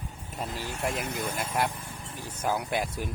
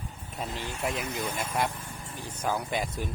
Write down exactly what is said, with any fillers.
คันนี้ก็ยังอยู่นะครับมีสองแปดศูนย์